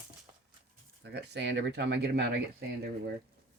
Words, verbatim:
I got sand. Every time I get them out, I get sand everywhere.